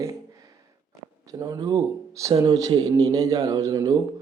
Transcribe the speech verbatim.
ကျွန်တော်တို့စံတော်ချိန်အနေနဲ့ကြတော့ကျွန်တော်တို့